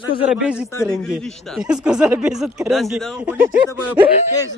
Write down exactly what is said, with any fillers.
इसको जरा बेइज्जत करेंगे, इसको जरा बेइज्जत करेंगे।